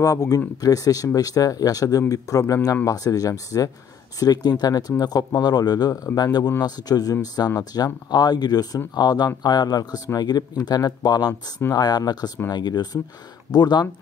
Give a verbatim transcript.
Bugün PlayStation beşte yaşadığım bir problemden bahsedeceğim size. Sürekli internetimde kopmalar oluyordu. Ben de bunu nasıl çözdüğümü size anlatacağım. A'ya giriyorsun. A'dan ayarlar kısmına girip internet bağlantısını ayarla kısmına giriyorsun. Buradan